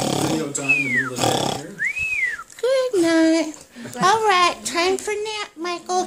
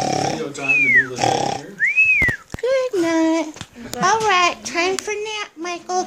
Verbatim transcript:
Video time in the middle of the day here. Good night. All right, time for nap, Michael.